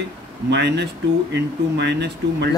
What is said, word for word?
minus two into minus two